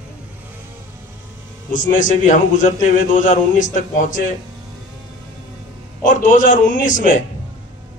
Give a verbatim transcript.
उसमें से भी हम गुजरते हुए दो हज़ार उन्नीस तक पहुंचे और दो हज़ार उन्नीस में